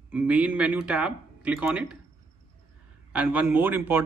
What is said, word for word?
main menu tab, click on it. And one more important